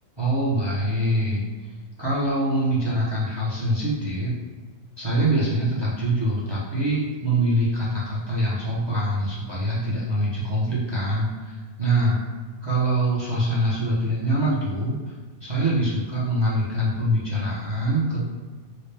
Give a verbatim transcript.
Oh, baik. Kalau membicarakan hal sensitif, saya biasanya tetap jujur, tapi memilih kata-kata yang sopan supaya tidak memicu konflik kan. Nah, kalau suasana sudah tidak nyaman tuh, saya lebih suka mengalihkan pembicaraan